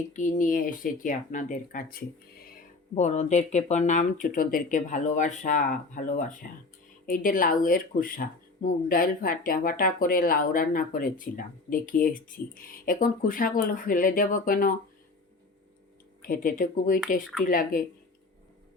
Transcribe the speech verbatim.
কি নিয়ে এসেছি আপনাদের কাছে। বড়দেরকে প্রণাম, ছোটদেরকে ভালোবাসা ভালোবাসা এইটা লাউয়ের খোসা, মুগ ডাল ফাটা ফাটা করে লাউ রান্না করেছিলাম, দেখিয়েছি। এখন খোসাগুলো ফেলে দেবো কেন? খেতে তো খুবই টেস্টি লাগে।